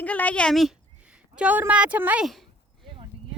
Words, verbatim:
लागि हामी चौरमा छौँ है।